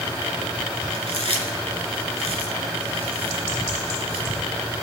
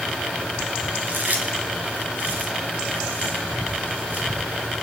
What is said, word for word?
(no speech)